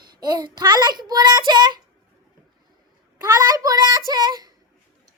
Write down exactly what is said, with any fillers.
এ থালা কি পড়ে আছে? থালায় পড়ে আছে।